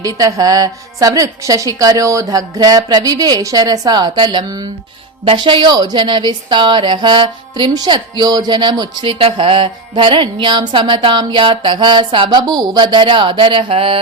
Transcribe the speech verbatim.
सवृक्षशिखरोधग्र प्रविवेश रसातलम् दशयोजन विस्तारः त्रिंशत् योजनमुच्छ्रितः धरण्यां समतां यातः स बभूव दरादरः।